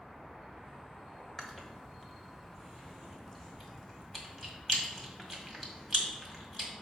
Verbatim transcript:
(no speech)